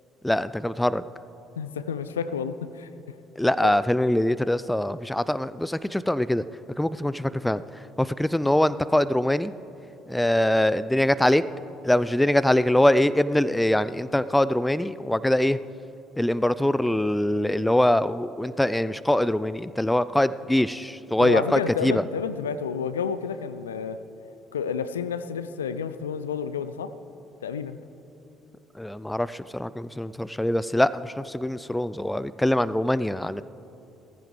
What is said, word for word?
لا انت كده بتهرج. بس انا مش فاكر والله. لا فيلم جلاديتور يا اسطى مفيش عطاء، بص اكيد شفته قبل كده لكن ممكن تكونش فاكره فعلا. هو فكرته ان هو انت قائد روماني، آه الدنيا جت عليك. لا مش الدنيا جت عليك، اللي هو ايه ابن ال- يعني انت قائد روماني وبعد كده ايه الامبراطور ال- اللي هو، وانت يعني مش قائد روماني، انت اللي هو قائد جيش هو صغير، على قائد فكره تقريبا كتيبة. تقريبا تابعته، هو جو كده كان آه، ك- لابسين نفس لبس جيم اوف ثرونز برضه الجو ده صح؟ تقريبا. آه، ما اعرفش بصراحة، جيم اوف ثرونز ما اتفرجتش عليه، بس لا مش نفس جيم اوف ثرونز، هو بيتكلم عن رومانيا، عن